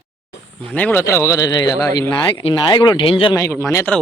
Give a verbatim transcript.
ಮನೆಗಳು ಹತ್ರ ಹೋಗೋದ ಇದಲ್ಲ ಈ ನಾಯಿ ಈ ನಾಯಿಗಳು ಡೇಂಜರ್ ನಾಯಿಗಳು ಮನೆ ಹತ್ರ